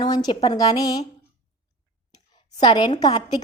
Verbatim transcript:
అని చెప్పనగానే సరే అని కార్తీక్